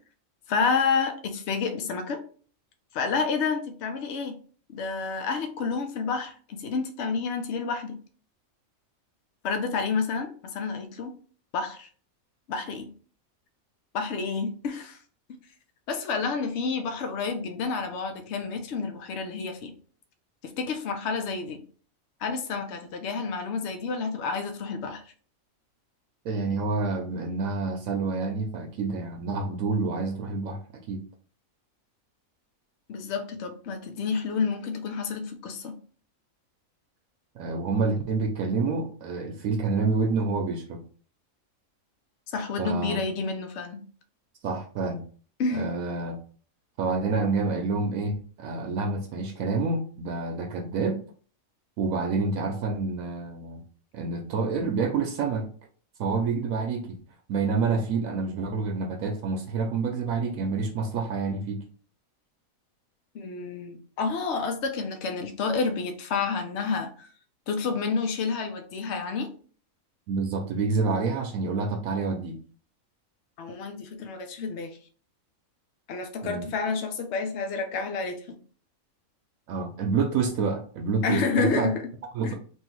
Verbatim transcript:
فاتفاجئ بسمكة، فقال لها ايه ده، انت بتعملي ايه؟ ده اهلك كلهم في البحر، انت ايه اللي انت بتعمليه هنا، انت ليه لوحدك؟ فردت عليه مثلا مثلا قالت له بحر. بحر ايه؟ بحر ايه؟ بس فقال لها ان في بحر قريب جدا على بعد كام متر من البحيرة اللي هي فيها. تفتكر في مرحلة زي دي هل السمكة هتتجاهل معلومة زي دي ولا هتبقى عايزة تروح البحر؟ يعني هو بما إنها سلوى يعني فأكيد هي عندها فضول وعايزة تروح البحر أكيد. بالظبط. طب ما تديني حلول ممكن تكون حصلت في القصة. آه، وهما الاتنين بيتكلموا، آه، الفيل كان رامي ودنه وهو بيشرب. صح، ودنه كبيرة ف يجي منه فعلا. صح فعلا. آه، فبعدين قام جاي قايل لهم إيه، آه، قال لها ما تسمعيش كلامه، ده ده كذاب. وبعدين أنت عارفة إن آه، إن الطائر بياكل السمك، فهو بيكذب عليكي، بينما أنا فيل أنا مش باكل غير نباتات، فمستحيل أكون بكذب عليكي، يعني ماليش مصلحة يعني فيكي. مم. اه، قصدك ان كان الطائر بيدفعها انها تطلب منه يشيلها يوديها يعني. بالظبط، بيكذب عليها عشان يقول لها طب تعالي أوديك. عموما دي فكرة ما جاتش في دماغي. انا افتكرت فعلا شخص كويس عايز يرجعها لعيلتها. اه البلوت تويست بقى، البلوت تويست تنفع.